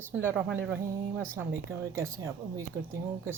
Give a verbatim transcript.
बिस्मिल्लाहिर्रहमानिर्रहीम। अस्सलाम वालेकुम। कैसे हैं आप? उम्मीद करती हूँ कि